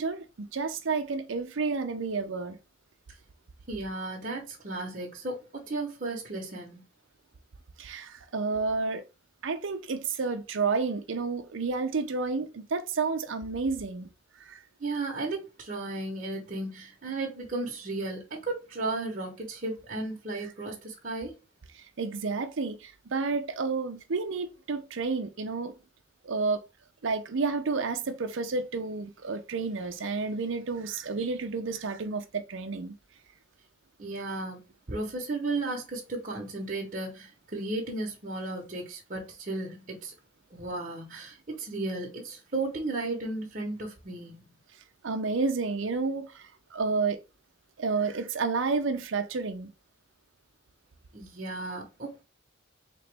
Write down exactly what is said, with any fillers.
just like in every anime ever. Yeah, that's classic. So, what's your first lesson? Uh, I think it's a drawing, you know, reality drawing. That sounds amazing. Yeah, I like drawing anything and it becomes real. I could draw a rocket ship and fly across the sky. Exactly. But uh, we need to train, you know, uh, like we have to ask the professor to uh, train us, and we need to we need to do the starting of the training. Yeah, professor will ask us to concentrate uh, creating a small objects, but still, it's wow, it's real. It's floating right in front of me. Amazing, you know, uh, uh, it's alive and fluttering. Yeah. Oh,